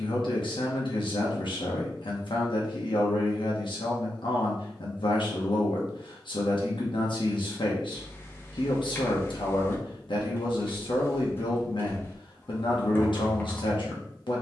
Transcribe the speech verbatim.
Jehoiada examined his adversary and found that he already had his helmet on and visor lowered, so that he could not see his face. He observed, however, that he was a sturdily built man, but not very tall in stature.